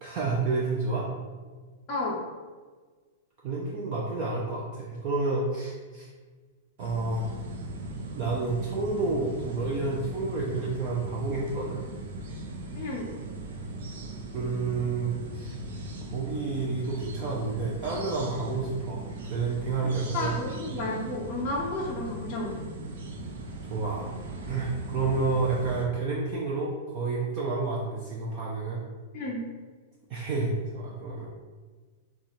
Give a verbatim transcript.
그래픽 좋아? 그래픽 나쁘지 않을 것 같아. 그러면 어 나는 청도 너희는 청도에 그래픽 한번 가보겠거든. 응. 음 거기도 괜찮은데 다른 데 한번 가보고 싶어. 그래픽 하는 데 오빠 도시 말고 관광 코스로 가보자고. 좋아. 그러면 약간 글램핑으로 거의 확정난 것 같은데 지금 반응은. 응. 좋아 그러면